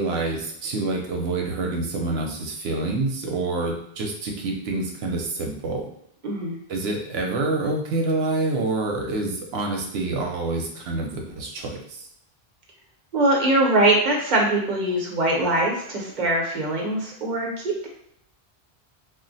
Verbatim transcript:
Realize to like avoid hurting someone else's feelings or just to keep things kind of simple. Mhm. Is it ever okay to lie or is honesty always kind of the best choice? Well, you're right that some people use white lies to spare feelings or keep